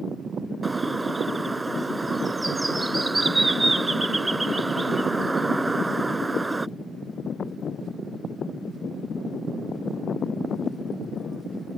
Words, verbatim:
(no speech)